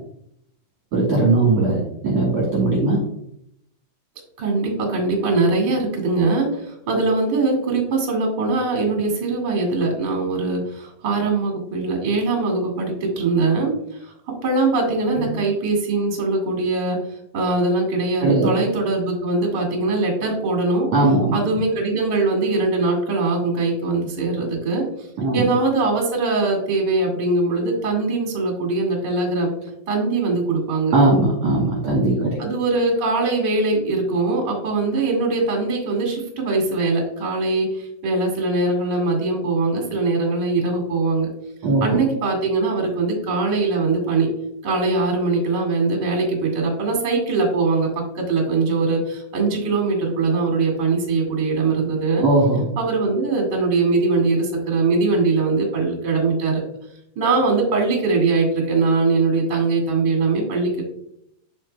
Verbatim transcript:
ஒரு தருணம் உங்கள நினைவுபடுத்த முடியுமா? கண்டிப்பா, கண்டிப்பா. நெறைய இருக்குதுங்க. அதுல வந்து குறிப்பா சொல்லப்போனா, என்னுடைய சிறு வயதுல நான் ஒரு ஆறாம் வகுப்பு இல்ல ஏழாம் வகுப்பு படித்துட்டுருந்தேன். அப்பலாம் பார்த்தீங்கன்னா, இந்த கைபேசின்னு சொல்லக்கூடிய அ அதெல்லாம் கிடையாது. கிடையாது. தொலைத்தொடர்புக்கு வந்து பார்த்தீங்கன்னா, லெட்டர் போடணும். ஆமா. அதுவுமே கடிதங்கள் வந்து இரண்டு நாட்கள் ஆகும் கைக்கு வந்து சேர்றதுக்கு. ஆமா. ஏதாவது அவசர தேவை அப்படிங்கும் பொழுது, தந்தின்னு சொல்லக்கூடிய அந்த டெலகிராம் தந்தி வந்து குடுப்பாங்க. ஆமா, ஆமா. தந்தி அது கிடைக்கும். ஒரு காலை வேலை இருக்கும். அப்ப வந்து என்னுடைய தந்தைக்கு வந்து ஷிஃப்ட் வைஸ் வேலை. காலை வேலை சில நேரங்கள்ல மதியம் போவாங்க, சில நேரங்கள்ல இரவு போவாங்க. ஓஹோ! அன்னைக்கு பார்த்தீங்கன்னா, அவருக்கு வந்து காலையில வந்து பணி. காலை ஆறு மணிக்கெல்லாம் வந்து வேலைக்கு போயிட்டாரு. அப்பலாம் சைக்கிள்ல போவாங்க. பக்கத்துல கொஞ்சம் ஒரு ஐந்து கிலோமீட்டருக்குள்ள தான் அவருடைய பணி செய்யக்கூடிய இடம் இருந்தது. ஓஹோ! அவரு வந்து தன்னுடைய மிதிவண்டி இருசக்கர மிதிவண்டியில வந்து பள் கெளம்பிட்டாரு. நான் வந்து பள்ளிக்கு ரெடி ஆயிட்டுருக்கேன். நான், என்னுடைய தங்கை, தம்பி எல்லாமே பள்ளிக்கு